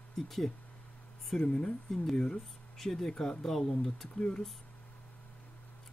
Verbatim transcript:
iki sürümünü indiriyoruz. J D K Download'a tıklıyoruz.